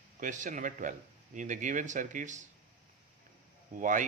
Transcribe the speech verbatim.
Question number twelve. In the given circuits, Y